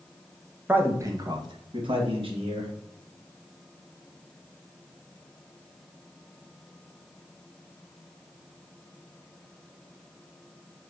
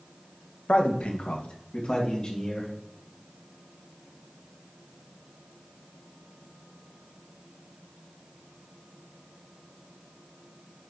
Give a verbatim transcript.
"Try them, Pencroft," replied the engineer.